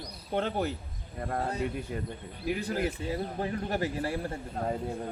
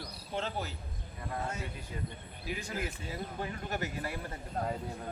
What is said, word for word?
পরে কই এরা ডিউটি শেষ ডিউটি চলে গেছে এখন বন্ধু ঢুকাবে কি না এমনি থাকবে